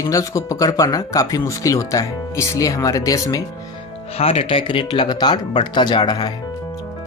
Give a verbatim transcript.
Signals को पकड़ पाना काफ़ी मुश्किल होता है, इसलिए हमारे देश में हार्ट अटैक रेट लगातार बढ़ता जा रहा है।